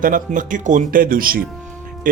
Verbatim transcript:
मैदानात नक्की कोणत्या दिवशी